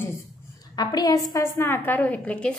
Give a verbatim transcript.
આપણી આસપાસના આકારો એટલે કે